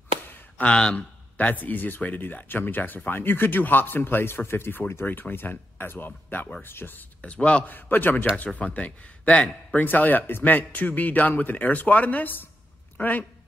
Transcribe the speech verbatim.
Um, that's the easiest way to do that. Jumping jacks are fine. You could do hops in place for fifty, forty, thirty, twenty, ten as well. That works just as well, but jumping jacks are a fun thing. Then, bring Sally up is meant to be done with an air squat in this, right?